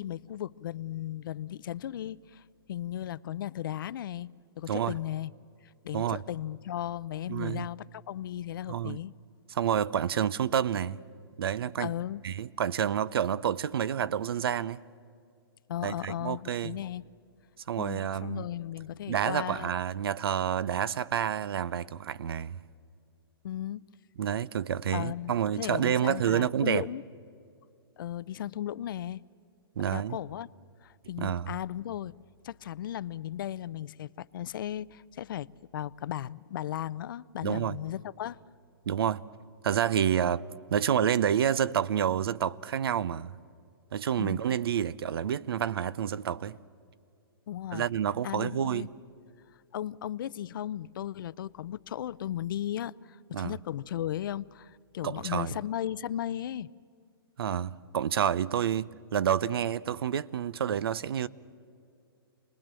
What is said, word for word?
mấy khu vực gần gần thị trấn trước đi. Hình như là có nhà thờ đá này, rồi có Đúng chợ rồi, tình này. Đến đúng rồi, chợ tình cho mấy em đúng lùi rồi, dao bắt cóc ông đi, thế là hợp đúng rồi. lý. Xong rồi quảng trường trung tâm này. Đấy là quanh Ờ, đấy, quảng trường nó kiểu nó tổ chức mấy cái hoạt động dân gian ấy. ờ, Đấy ờ, thấy cũng ờ, ok. hợp lý nè. Xong rồi Xong um, rồi mình có thể đá ra qua... quả nhà thờ đá Sapa làm vài kiểu ảnh này. Ừ. Đấy kiểu kiểu thế. Ờ, Xong có rồi thể chợ đi đêm các sang thứ cả nó cũng thung đẹp. lũng. Ờ, đi sang thung lũng nè, văn hóa Đấy. cổ á. Thì Ờ, à đúng rồi, chắc chắn là mình đến đây là mình sẽ phải sẽ sẽ phải vào cả bản bản làng nữa, bản đúng làng của rồi, người dân tộc á. đúng rồi. Thật ra thì ờ, nói chung là lên đấy dân tộc nhiều dân tộc khác nhau mà. Nói chung Ừ, là mình cũng nên đi để kiểu là biết văn hóa từng dân tộc ấy. đúng Thật rồi. ra thì nó cũng À có cái đúng vui. rồi. Ông ông biết gì không? Tôi là tôi có một chỗ là tôi muốn đi á, đó chính Ờ, là cổng trời ấy ông. Kiểu Cổng mọi người trời. săn mây, săn mây ấy. Ờ, Cổng trời thì tôi lần đầu tôi nghe tôi không biết chỗ đấy nó sẽ như